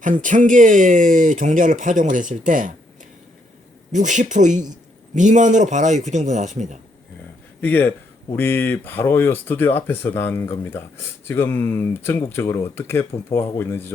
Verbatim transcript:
한 천 개 종자를 파종을 했을 때 육십 퍼센트 미만으로 발화율이 그 정도 났습니다. 예. 이게 우리 바로 이 스튜디오 앞에서 난 겁니다. 지금 전국적으로 어떻게 분포하고 있는지